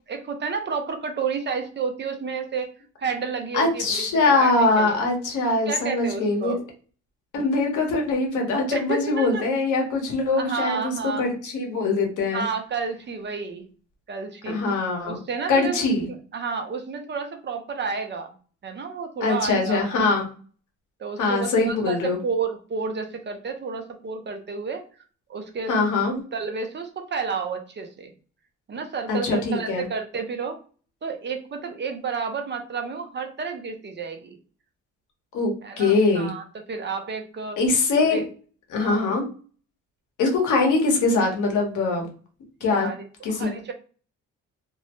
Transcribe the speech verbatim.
एक होता है ना प्रॉपर कटोरी साइज की होती है, उसमें ऐसे हैंडल लगी होती है बीच में अच्छा। से काटने के लिए। अच्छा क्या कहते समझ हैं गई उसको? मेरे मेरे को तो नहीं पता, चम्मच ही बोलते हैं या कुछ लोग शायद हाँ उसको हाँ कड़छी बोल देते हैं। हाँ, कलछी, वही कलछी। हाँ उससे ना फिर कड़छी। उसमें, हाँ उसमें थोड़ा सा प्रॉपर आएगा, है ना, वो थोड़ा अच्छा अच्छा आएगा। हाँ। तो उसको हाँ बस सही थोड़ा सा बोल ऐसे रहे हो। पोर पोर जैसे करते हैं, थोड़ा सा पोर करते हुए उसके हाँ हाँ। तलवे से उसको फैलाओ अच्छे से, है ना, सर्कल अच्छा सर्कल ठीक ऐसे है। करते भी रहो। तो एक मतलब एक बराबर मात्रा में वो हर तरफ गिरती जाएगी, है ना। ओके। हाँ तो फिर आप एक इससे अभी, हाँ हाँ, हाँ, इसको खाएंगे किसके साथ मतलब अ, क्या, यार ये तो किसी, हरी